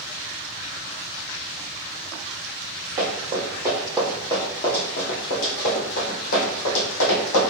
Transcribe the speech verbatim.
(no speech)